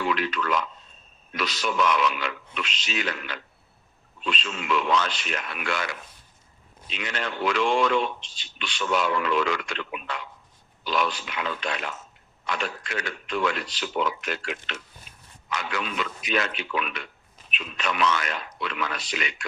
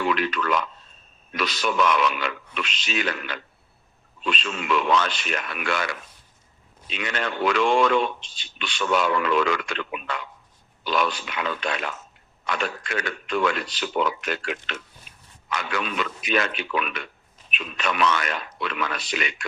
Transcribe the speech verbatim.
കൂടിയിട്ടുള്ള ദുസ്വഭാവങ്ങൾ, ദുശ്ശീലങ്ങൾ, കുശുമ്പ്, വാശി, അഹങ്കാരം, ഇങ്ങനെ ഓരോരോ ദുസ്വഭാവങ്ങൾ ഓരോരുത്തർക്കും ഉണ്ടാകും. അല്ലാഹു സുബ്ഹാനഹു വ തആല അതൊക്കെ എടുത്ത് വലിച്ചു പുറത്തേക്കിട്ട് അകം വൃത്തിയാക്കിക്കൊണ്ട് ശുദ്ധമായ ഒരു മനസ്സിലേക്ക്